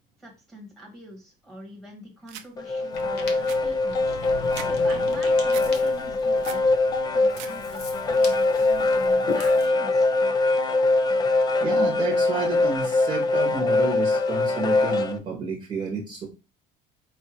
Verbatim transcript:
substance abuse, or even the controversial political statements. I admire individuals who act unnecessarily over their actions. Yeah, that's why the concept of moral responsibility among public figure is so